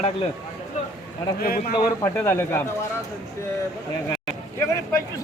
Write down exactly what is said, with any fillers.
टाकलं टाकलं फाट्या झालं काम.